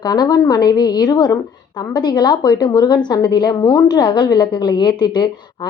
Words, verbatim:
கணவன் மனைவி இருவரும் தம்பதிகளாக போயிட்டு முருகன் சன்னதியில் மூன்று அகல் விளக்குகளை ஏற்றிட்டு